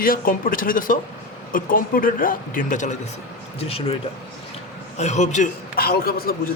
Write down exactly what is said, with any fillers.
ইয়া computer চালাইতেছ, ওই কম্পিউটারটা গেমটা চালাইতেছে। জিনিসটা হলো এটা। আই হোপ যে হালকা পাতলা বুঝে